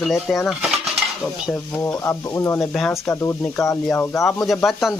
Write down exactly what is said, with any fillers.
लेते हैं ना, तो फिर वो अब उन्होंने भैंस का दूध निकाल लिया होगा। आप मुझे बर्तन